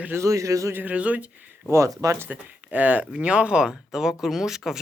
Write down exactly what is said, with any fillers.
Гризуть, гризуть, гризуть. От, бачите, е, в нього того кормушка вже